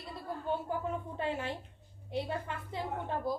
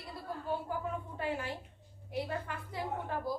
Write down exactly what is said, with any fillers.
কিন্তু বোম কখনো ফুটাই নাই, এইবার ফার্স্ট টাইম ফুটাবো।